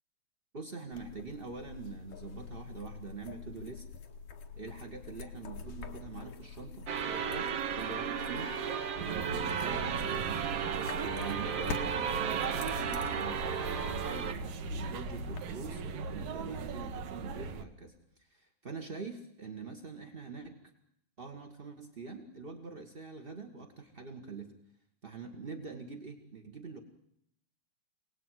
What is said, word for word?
بص، احنا محتاجين اولا نظبطها واحده واحده، نعمل تو دو ليست. ايه الحاجات اللي احنا المفروض ناخدها معانا في الشنطه كل واحد فينا. وهكذا. فانا شايف ان مثلا احنا هناك اه نقعد خمس ايام، الوجبه الرئيسيه على الغداء واكتر حاجه مكلفه، فاحنا نبدا نجيب ايه؟ نجيب اللحوم.